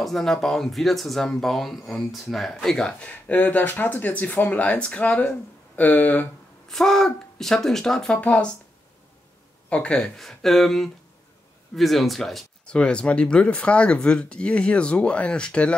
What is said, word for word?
auseinanderbauen, wieder zusammenbauen und naja, egal. Äh, da startet jetzt die Formel eins gerade. Äh, fuck, ich habe den Start verpasst. Okay, ähm, wir sehen uns gleich. So, jetzt mal die blöde Frage. Würdet ihr hier so eine Stelle